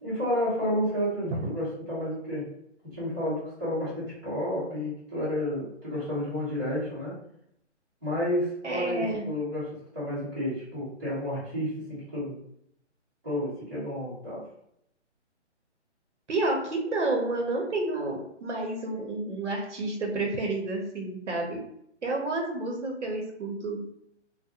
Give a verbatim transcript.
E fora, fora música eletrônica, tu gosta de escutar mais o quê? Tu tinha me falado que tu escutava bastante pop, que tu, era, tu gostava de One Direction, né? Mas, além disso, É, tu gosta de escutar mais o quê? Tipo, tem algum artista assim que tu, pô, esse aqui é bom e tal. pior que não, eu não tenho mais um, um artista preferido assim, sabe? Tem algumas músicas que eu escuto